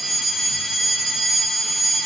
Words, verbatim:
(no speech)